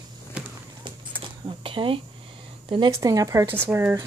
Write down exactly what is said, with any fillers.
Okay. The next thing I purchased were